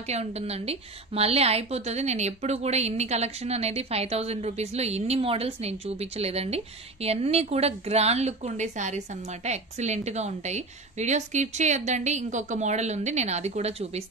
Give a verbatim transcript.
కే ఉంటుందండి, మళ్ళీ అయిపోతుంది. నేను ఎప్పుడు కూడా ఇన్ని కలెక్షన్ అనేది ఫైవ్ థౌసండ్ రూపీస్ లో ఇన్ని మోడల్స్ నేను చూపించలేదండి. ఇవన్నీ కూడా గ్రాండ్ లుక్ ఉండే శారీస్ అనమాట, ఎక్సలెంట్ గా ఉంటాయి. వీడియో స్కిప్ చేయొద్దండి, ఇంకొక మోడల్ ఉంది, నేను అది కూడా చూపిస్తాను.